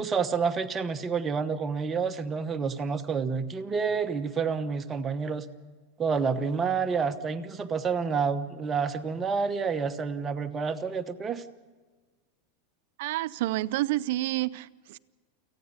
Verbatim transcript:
incluso hasta la fecha me sigo llevando con ellos, entonces los conozco desde el kinder y fueron mis compañeros toda la primaria, hasta incluso pasaron la, la secundaria y hasta la preparatoria, ¿tú crees? Ah, so, entonces sí.